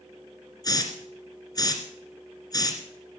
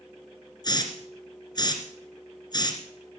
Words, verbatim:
(no speech)